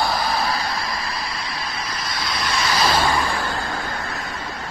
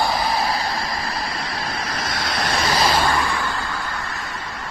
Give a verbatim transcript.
(no speech)